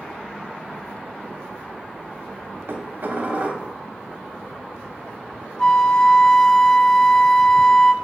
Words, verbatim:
(no speech)